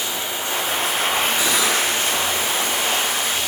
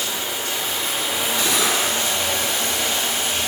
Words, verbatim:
(no speech)